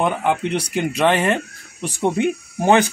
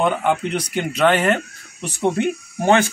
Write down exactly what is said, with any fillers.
और आपकी जो स्किन ड्राई है उसको भी मॉइस्ट